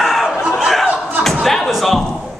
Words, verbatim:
That was awful.